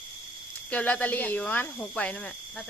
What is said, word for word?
เกือบลอตเตอรี่อยู่ประมาณหกใบนะแม่